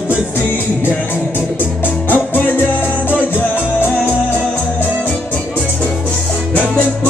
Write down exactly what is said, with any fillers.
Decía, ha fallado ya.